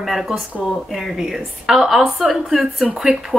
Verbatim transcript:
medical school interviews. I'll also include some quick points